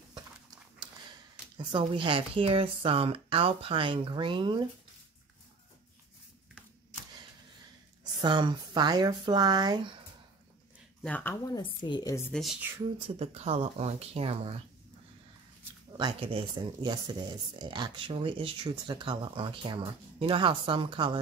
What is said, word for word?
And so we have here some Alpine Green, some Firefly. Now I want to see, is this true to the color on camera? Like it is, and yes it is. It actually is true to the color on camera. You know how some colors